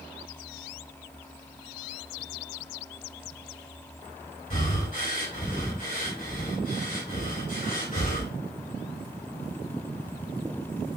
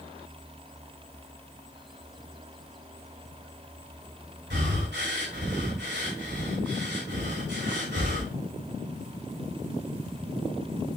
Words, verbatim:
(no speech)